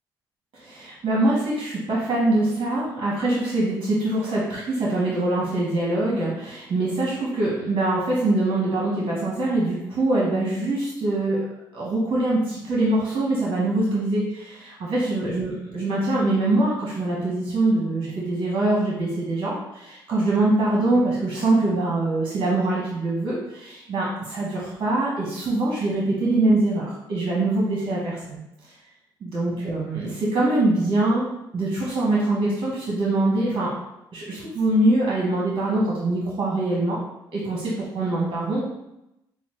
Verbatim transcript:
Bah, moi, c'est que je suis pas fan de ça. Après, je trouve que c'est c'est toujours ça de pris, ça permet de relancer le dialogue. Mais ça, je trouve que, bah, en fait, c'est une demande de pardon qui est pas sincère et du coup, elle va juste, heu, recoller un petit peu les morceaux, mais ça va à nouveau se briser. En fait, je je je maintiens, mais même moi, quand je suis dans la position de j'ai fait des erreurs, j'ai blessé des gens, quand je demande pardon parce que je sens que, ben, heu, c'est la morale qui le veut, ben, ça dure pas et souvent je vais répéter les mêmes erreurs et je vais à nouveau blesser la personne. Donc, hem, c'est quand même bien de toujours se remettre en question, puis se demander enfin, je je trouve qu'il vaut mieux aller demander pardon quand on y croit réellement et qu'on sait pourquoi on demande pardon,